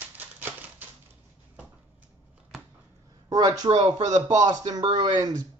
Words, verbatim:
Retro for the Boston Bruins,